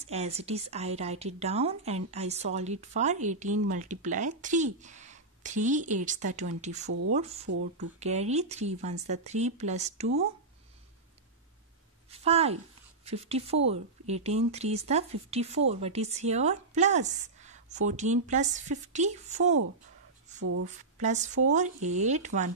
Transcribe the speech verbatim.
as it is. I write it down and I solve it for eighteen multiply three. three eights the twenty-four, four to carry, three ones the three plus two, five, fifty-four. eighteen threes the fifty-four. What is here? Plus. fourteen plus fifty-four. four plus four, eight. one